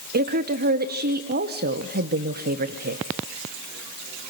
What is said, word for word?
It occurred to her that she also had been no favorite pick.